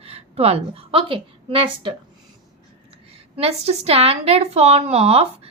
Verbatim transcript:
twelve. Okay, next next standard form of